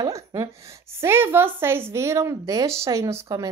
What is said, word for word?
Se vocês viram, deixa aí nos comentários.